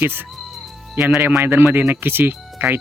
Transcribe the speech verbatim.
नक्कीच येणाऱ्या मैदानामध्ये नक्कीच काही